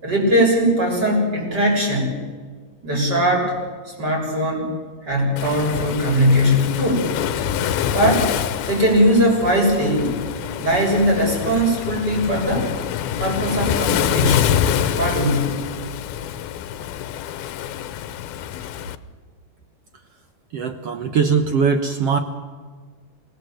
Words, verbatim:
replacing person interaction. The short smartphone are powerful communication tool, but they can use it wisely lies in the responsibility for the purpose of communication. What do you think? Yeah, communication through a smart